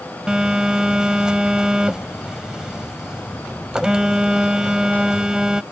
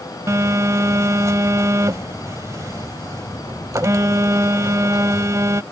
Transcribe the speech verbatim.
(no speech)